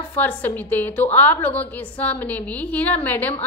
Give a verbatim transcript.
फर्ज समझते हैं। तो आप लोगों के सामने भी हीरा मैडम